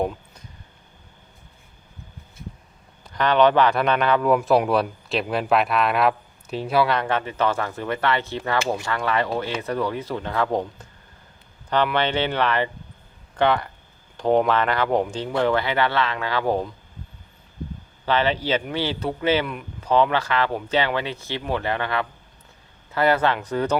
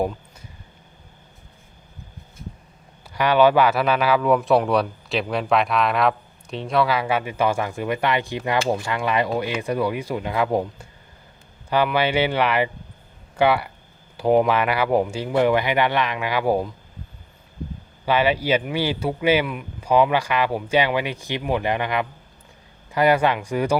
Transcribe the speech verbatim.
ห้าร้อยบาทเท่านั้นนะครับรวมส่งด่วนเก็บเงินปลายทางนะครับทิ้งช่องทางการติดต่อสั่งซื้อไว้ใต้คลิปนะครับผมทาง ไลน์ โอ เอ สะดวกที่สุดนะครับผมถ้าไม่เล่น ไลน์ ก็โทรมานะครับผมทิ้งเบอร์ไว้ให้ด้านล่างนะครับผมรายละเอียดมีดทุกเล่มพร้อมราคาผมแจ้งไว้ในคลิปหมดแล้วนะครับถ้าจะสั่งซื้อต้อง